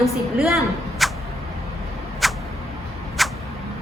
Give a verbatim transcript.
สิบเรื่อง